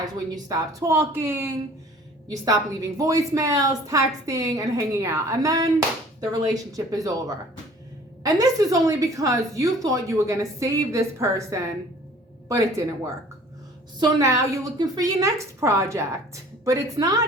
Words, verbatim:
when you stop talking, you stop leaving voicemails, texting, and hanging out. And then the relationship is over. And this is only because you thought you were going to save this person, but it didn't work. So now you're looking for your next project, but it's not